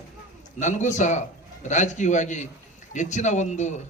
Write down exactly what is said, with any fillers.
ನನಗೂ ಸಹ ರಾಜಕೀಯವಾಗಿ ಹೆಚ್ಚಿನ ಒಂದು